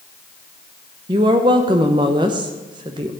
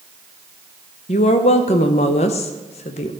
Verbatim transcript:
"You are welcome among us," said the